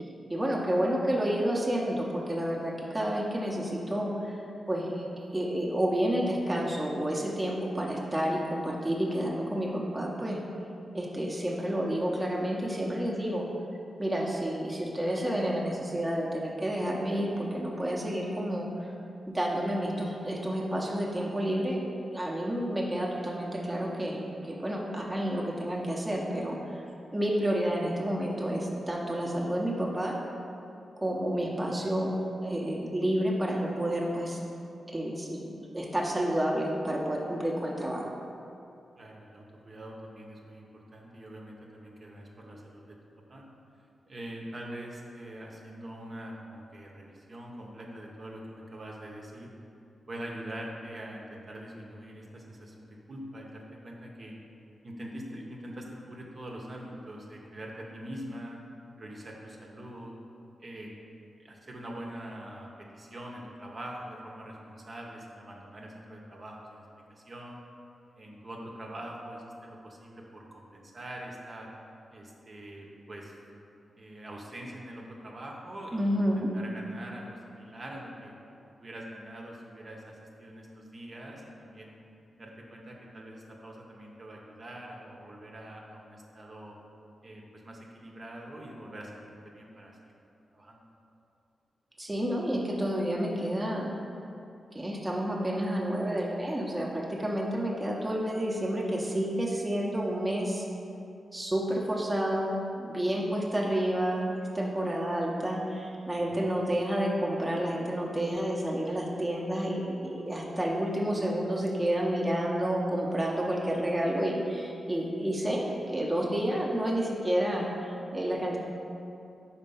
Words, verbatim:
Y bueno, qué bueno que lo he ido haciendo, porque la verdad que cada vez que necesito, pues, eh, eh, o bien el descanso o ese tiempo para estar y compartir y quedarme con mi papá, pues, este, siempre lo digo claramente y siempre les digo, mira, si, si ustedes se ven en la necesidad de tener que dejarme ir porque no pueden seguir como dándome a estos, estos espacios de tiempo libre, a mí me queda totalmente claro que, que, bueno, hagan lo que tengan que hacer, pero mi prioridad en este momento es tanto la salud de mi papá como mi espacio eh, libre para yo poder, pues, eh, s- estar saludable para poder cumplir con el trabajo. Claro, el autocuidado también es muy importante y obviamente también que veas por la salud de tu papá. Eh, tal vez eh, haciendo una como que revisión completa de todo lo que me acabas de decir pueda ayudarte a intentar disminuir esta sensación de culpa y darte cuenta que intentiste, intentaste cubrir todos los ámbitos, eh, cuidarte a ti misma, priorizar tu salud, eh, hacer una buena petición en tu trabajo de forma responsable, sin abandonar el centro de trabajo sin explicación. En tu otro trabajo hiciste lo posible por compensar esta, este, pues, eh, ausencia en el otro trabajo y Ujú. intentar ganar algo similar a lo que hubieras ganado si hubieras asistido en estos días y también darte cuenta que tal vez esta pausa también te va a ayudar a, a volver a, a un estado eh, pues más equilibrado y volver a sentirte bien para seguir trabajando. Sí, ¿no? Y es que todavía me queda, que estamos apenas a nueve del mes, o sea, prácticamente me queda todo el mes de diciembre que sigue siendo un mes súper forzado, bien cuesta arriba, es temporada alta, la gente no deja de comprar, la gente no deja de salir a las tiendas y, y hasta el último segundo se quedan mirando, comprando cualquier regalo y, y, y sé que dos días no es ni siquiera eh, la cantidad